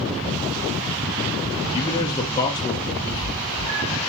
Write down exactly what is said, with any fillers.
Even as the fox was